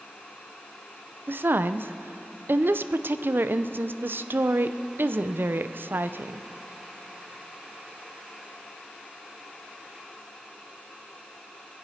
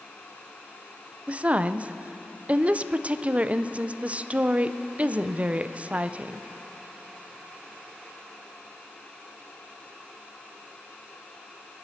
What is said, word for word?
Besides, in this particular instance the story isn't very exciting.